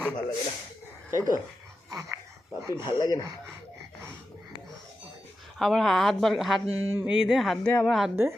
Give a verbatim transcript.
ভালো লাগে না, তাই তো পাপি ভালো লাগে না। আবার হাত বার হাত এই দে, হাত দে, আবার হাত দে।